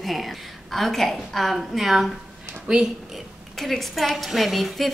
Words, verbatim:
pan. Okay, um, now we could expect maybe fifty